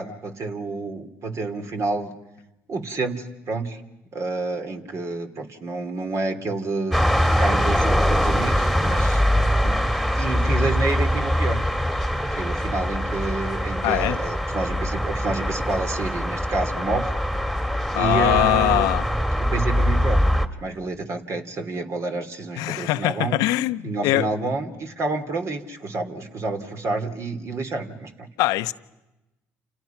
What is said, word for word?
para ter, o, para ter um final o decente, pronto, uh, em que pronto, não, não é aquele de e da Asneira e o pior. Foi o final em que, em que ah, é? a, personagem principal, a personagem principal, a Ciri, neste caso, morre. Ah. E depois é para mim pior. Mais valia ter estado Kate, sabia qual eram as decisões que eu tomavam, tinha ao final bom e ficavam por ali. Escusava, escusava de forçar e, e lixar, mas pronto. Ah, isso.